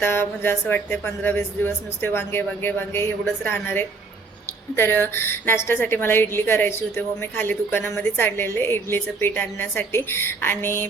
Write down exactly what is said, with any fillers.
आता म्हणजे असं वाटतं पंधरा वीस दिवस नुसते वांगे वांगे वांगे एवढंच राहणार आहे. तर नाश्त्यासाठी मला इडली करायची होती, मग मी खाली दुकानामध्ये चाललेले इडलीचं पीठ आणण्यासाठी. आणि